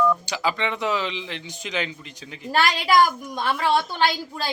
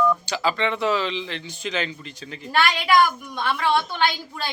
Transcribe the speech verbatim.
আপনারা তো নিশ্চয়ই লাইন পুড়িয়েছেন নাকি? না, এটা আমরা অত লাইন পুড়াই